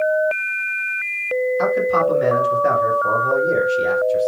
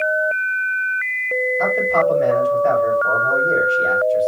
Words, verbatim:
How could Papa manage without her for a whole year, she asked herself.